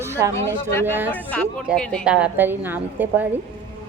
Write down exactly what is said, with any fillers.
সামনে চলে আসছি যাতে তাড়াতাড়ি নামতে পারি।